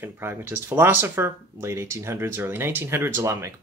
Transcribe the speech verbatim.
and pragmatist philosopher, late eighteen hundreds, early nineteen hundreds, a lot of my